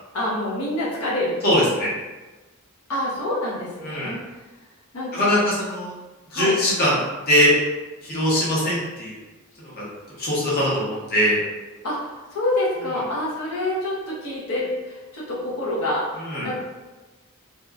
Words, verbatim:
あ、もうみんな疲れる。そうですね。ああ、そうなんですね。うん。なんかなかなかその、じゅういちじかんで疲労しませんっていう人が少数派だと思うんで。あ、そうですか。うん。あ、それちょっと聞いて、ちょっと心が、うん。なん